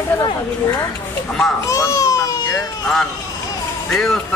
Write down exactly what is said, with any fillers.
ಅಮ್ಮ ಫಸ್ಟ್ ನನಗೆ ನಾನು ದೇವಸ್ಥಾನ